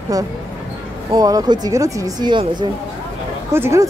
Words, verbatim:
我話啦，佢自己都自私啦，係咪先？佢自己都。